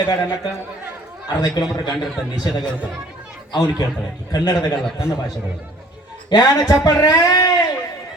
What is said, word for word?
ಬೇಡ ಅನ್ನಕ್ಕ ಅರ್ಧ ಕಿಲೋಮೀಟರ್ ಗಂಡ ಇರ್ತಾನೆ, ನಿಷೇಧಾಗ ಇರ್ತಾನೆ. ಅವನು ಕೇಳ್ತಾಳೆ ಕನ್ನಡದಾಗಲ್ಲ ತನ್ನ ಭಾಷೆಗಳು. ಯಾನ ಚಪ್ಪಳ್ರೆ